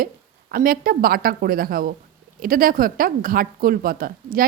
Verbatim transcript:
আমি একটা বাটা করে দেখাবো। এটা দেখো একটা ঘাটকোল পাতা, যাই